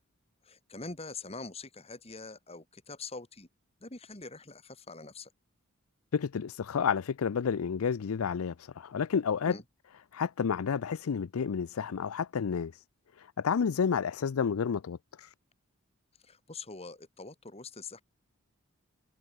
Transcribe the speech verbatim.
كمان بقى سماع موسيقى هادية أو كتاب صوتي ده بيخلي الرحلة أخف على نفسك. فكرة الاسترخاء على فكرة بدل الإنجاز جديدة عليّا بصراحة، ولكن أوقات مم. حتى مع ده باحس إني متضايق من الزحمة أو حتى الناس. أتعامل إزاي مع الإحساس ده من غير ما أتوتر؟ بص، هو التوتر وسط الزحمة